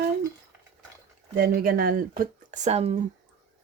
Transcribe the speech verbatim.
Then we're gonna put some